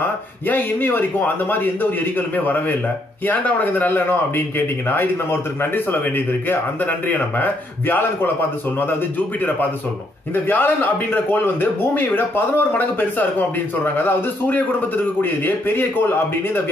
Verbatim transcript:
ஏன் இன்னி வரைக்கும் அந்த மாதிரி எந்த ஒரு எரிக்கலுமே வரவே இல்லை? ஏன்டா உனக்கு இந்த நல்ல எண்ணம் அப்படின்னு கேட்டீங்கன்னா, இதுக்கு நம்ம ஒருத்தருக்கு நன்றி சொல்ல வேண்டியது இருக்கு. அந்த நன்றியை நம்ம வியாழன் கோளை பார்த்து சொல்லணும், அதாவது ஜூபிட்டரை பார்த்து சொல்லணும். இந்த வியாழன் அப்படின்ற கோள் வந்து பூமியை விட பதினோரு மடங்கு பெருசா இருக்கும் அப்படின்னு சொல்றாங்க. அதாவது சூரிய குடும்பத்தில் இருக்கக்கூடியதுலேயே பெரிய கோள் அப்படின்னு இந்த